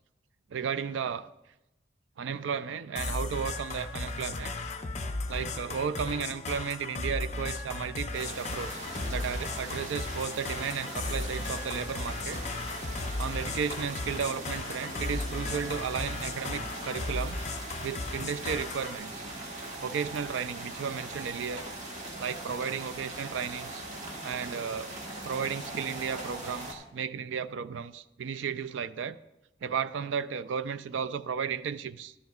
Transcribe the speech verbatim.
regarding the unemployment and how to overcome the unemployment. Like uh, overcoming unemployment in India requires a multi-phased approach that addresses both the demand and supply sides of the labor market. On the education and skill development front, it is crucial to align academic curriculum with industry requirements. Vocational training, which you have mentioned earlier, like providing vocational trainings and uh, providing Skill India programs, Make in India programs, initiatives like that. Apart from that, uh, government should also provide internships